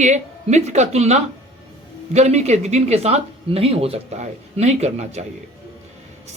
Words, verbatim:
ये मित्र का तुलना गर्मी के दिन के साथ नहीं हो सकता है, नहीं करना चाहिए।